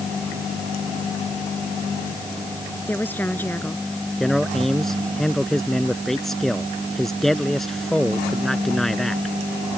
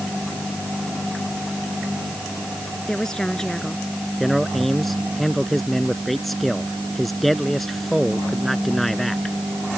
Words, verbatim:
It was General Giago. General Ames handled his men with great skill. His deadliest foe could not deny that.